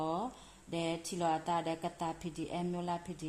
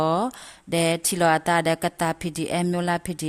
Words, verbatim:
de tilo ata de kata P D M yola P D